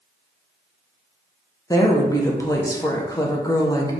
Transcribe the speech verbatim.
There would be the place for a clever girl like